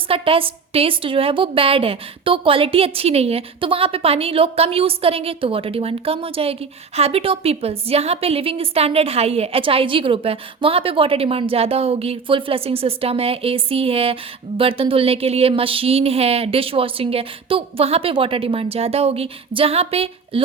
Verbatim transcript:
उसका test test जो है वो बैड है, तो क्वालिटी अच्छी नहीं है, तो वहाँ पे पानी लोग कम यूज़ करेंगे तो वाटर डिमांड कम हो जाएगी। हैबिट ऑफ पीपल्स, जहाँ पे लिविंग स्टैंडर्ड हाई है, एच आई जी ग्रुप है, वहाँ पे वाटर डिमांड ज़्यादा होगी। फुल फ्लशिंग सिस्टम है, ए सी है, बर्तन धुलने के लिए मशीन है, डिश वॉशिंग है, तो वहाँ पे वाटर डिमांड ज़्यादा होगी। जहाँ पे